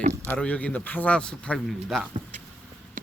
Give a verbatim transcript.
바로 여기 있는 파사스탑입니다.